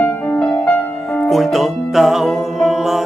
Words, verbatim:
kuin totta olla